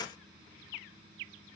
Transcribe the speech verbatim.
(no speech)